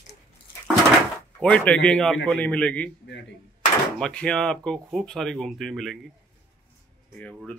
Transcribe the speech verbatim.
कोई टैगिंग आपको नहीं मिलेगी। मक्खियाँ आपको खूब सारी घूमती हुई मिलेंगी। ये उड़द